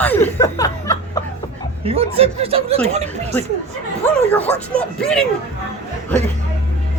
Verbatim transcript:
You would zip yourself to twenty pieces. Bruno, your heart's not beating. Like,